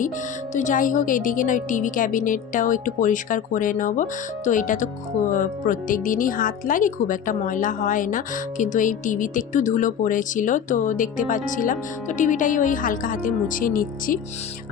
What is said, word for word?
তো যাই হোক, এইদিকে না ওই টিভি ক্যাবিনেটটাও একটু পরিষ্কার করে নেব। তো এটা তো প্রত্যেক দিনই হাত লাগে, খুব একটা ময়লা হয় না, কিন্তু এই টিভিতে একটু ধুলো পড়েছিল তো দেখতে পাচ্ছিলাম, তো টিভিটাই ওই হালকা হাতে মুছে নিচ্ছি।